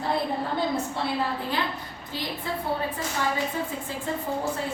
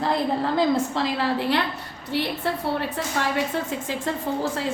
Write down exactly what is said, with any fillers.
இதெல்லாமே மிஸ் பண்ணிடாதீங்க. Three XL, four XL, five XL, six XL, four size